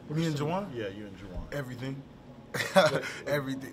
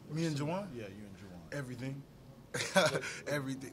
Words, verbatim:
Me and Juwan? Yeah, you and Juwan. Everything. Everything.